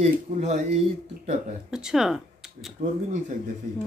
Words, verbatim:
ये कुल है यही टूटा है। अच्छा, तोड़ भी नहीं सकते सही।